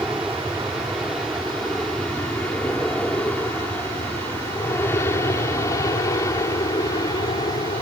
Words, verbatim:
(no speech)